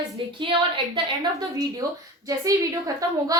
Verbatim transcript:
लिखिए और at the end of the video, जैसे ही वीडियो खत्म होगा